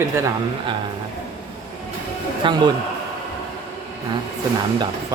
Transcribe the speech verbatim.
เป็นสนามช่างบุญนะสนามดับไฟ